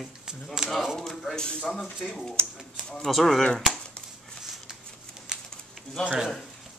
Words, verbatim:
No, it's on the table. It's on oh, it's over there. He's not there.